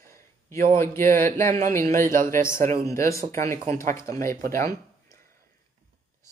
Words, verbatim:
Jag eh, lämnar min mailadress här under så kan ni kontakta mig på den.